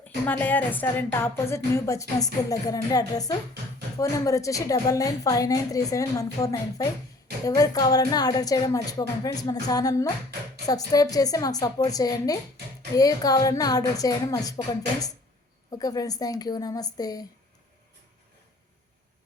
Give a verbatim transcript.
Himalaya restaurant opposite new Bachpan school దగ్గర అండి address. Phone number వచ్చేసి double nine five nine three seven one four nine five. ఎవరికి కావాలన్నా order చేయడం మర్చిపోకండి ఫ్రెండ్స్. మన ఛానల్ను సబ్స్క్రైబ్ చేసి మాకు సపోర్ట్ చేయండి. ఏవి కావాలన్నా ఆర్డర్ చేయడం మర్చిపోకండి friends. Okay friends, thank you, నమస్తే.